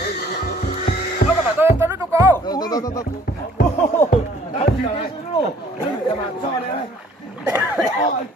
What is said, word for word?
Nó cả tôi tôi nó cho cô. Tôi tôi tôi tôi. Đó chỉ cái số. Để mà cho đây.